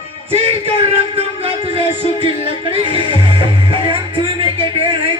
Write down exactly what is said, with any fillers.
चीर कर रख दूंगा तुझे सूखी लकड़ी। हम छुई में के पेड़ है